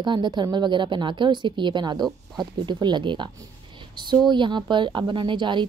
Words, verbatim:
अंदर थर्मल वगैरह पहना के और सिर्फ ये पहना दो, बहुत ब्यूटीफुल लगेगा। सो so, यहाँ पर अब बनाने जा रही